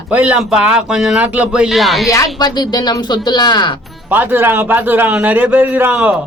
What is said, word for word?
போயிடலாம்ப்பா, கொஞ்ச நேரத்துல போயிடலாம். யார் பாத்துக்கிட்டு நம்ம சொத்துலாம்? பாத்துக்கிறாங்க பாத்துக்கிறாங்க, நிறைய பேர் இருக்கிறாங்க.